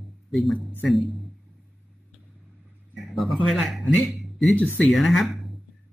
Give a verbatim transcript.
ลิงมาเส้นนี้เราต้องค่อยไล่อันนี้ทีนี้จุดสี่แล้วนะครับ